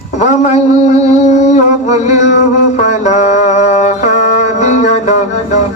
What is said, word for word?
ومن يضلل فلا هادي له